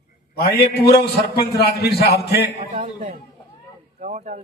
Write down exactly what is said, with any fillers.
भाई ये पूर्व सरपंच राजवीर साहब थे।